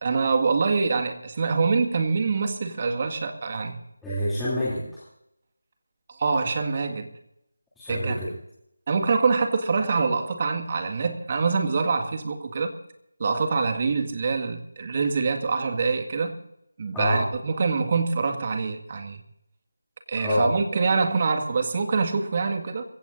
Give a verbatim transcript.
انا والله يعني اسماء، هو مين كان مين ممثل في اشغال شقه يعني؟ آه، هشام ماجد. اه هشام ماجد. هشام كان، ماجد. انا ممكن اكون حتى اتفرجت على لقطات عن على النت، يعني انا مثلا بزرع على الفيسبوك وكده لقطات على الريلز، اللي هي ال- الريلز اللي هي بتبقى عشر دقائق كده. ب- يعني اه ممكن ما كنت اتفرجت عليه يعني. آه، اه فممكن يعني اكون عارفه، بس ممكن اشوفه يعني وكده.